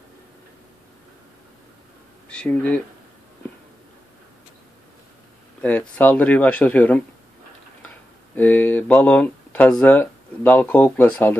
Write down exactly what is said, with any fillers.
Şimdi evet, saldırıyı başlatıyorum. Ee, balon taza dal kovukla saldırı.